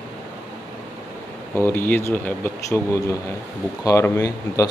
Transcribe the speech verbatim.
और ये जो है बच्चों को जो है बुखार में दस